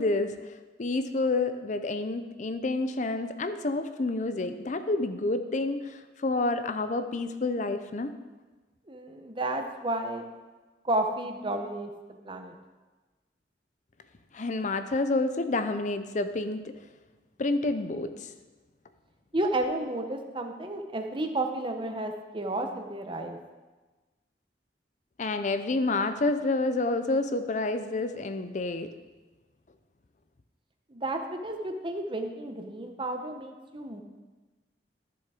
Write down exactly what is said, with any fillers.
this peaceful with in- intentions and soft music. That will be good thing for our peaceful life, na? Mm, That's why coffee dominates the planet. And matchas also dominates the print, printed boards. You ever notice something? Every coffee lover has chaos in their eyes. And every matchas lovers also supervise this in day. That's because you think drinking green powder makes you